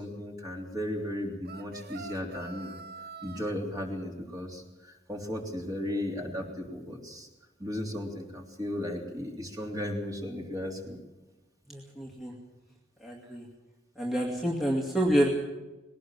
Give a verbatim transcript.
can very very be much easier than you know the joy of having it, because comfort is very adaptable, but losing something can feel like a, a stronger emotion if you ask me. Definitely. I agree. And at the same time, it's so weird.